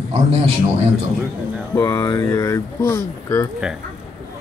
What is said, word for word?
Our national anthem. Okay.